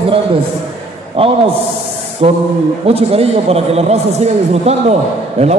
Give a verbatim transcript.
Grandes. Vámonos con mucho cariño para que la raza siga disfrutando.